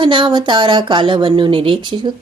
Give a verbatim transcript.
ಅವತಾರ ಕಾಲವನ್ನು ನಿರೀಕ್ಷಿಸುತ್ತಾ